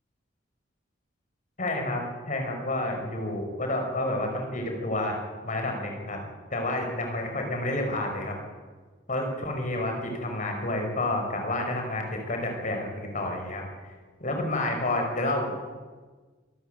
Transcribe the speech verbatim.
ใช่ครับใช่ครับก็อยู่ก็ต้องก็แบบว่าต้องตีกับตัวมาระดับหนึ่งครับแต่ว่ายังไม่ค่อยยังไม่ได้ผ่านเลยครับเพราะช่วงนี้ว่าติดทำงานด้วยแล้วก็กะว่าถ้าทำงานเสร็จก็จะไปอ่านหนังสือต่ออย่างเงี้ยครับแล้วคุณหมายพอจะเล่า